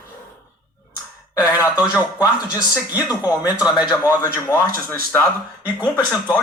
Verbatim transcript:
É, Renata, hoje é o quarto dia seguido com aumento na média móvel de mortes no estado e com percentual